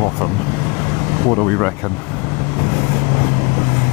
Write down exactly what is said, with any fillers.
What do we reckon?